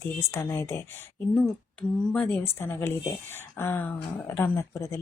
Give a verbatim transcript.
ದೇವಸ್ಥಾನ ಇದೆ. ಇನ್ನೂ ತುಂಬ ದೇವಸ್ಥಾನಗಳಿದೆ ರಾಮನಾಥಪುರದಲ್ಲಿ.